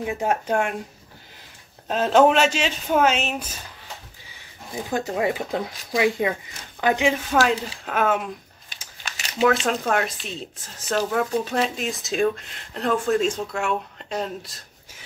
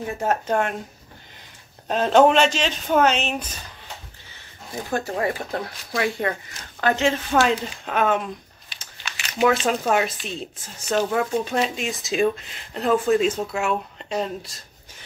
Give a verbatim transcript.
Get that done. And oh, I did find, I put them, I put them right here. I did find um, more sunflower seeds. So we'll plant these too, and hopefully these will grow and